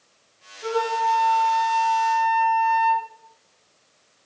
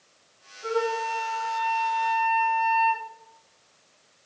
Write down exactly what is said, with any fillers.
(no speech)